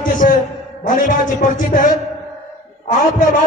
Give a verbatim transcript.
से भली भांति परिचित है। आपका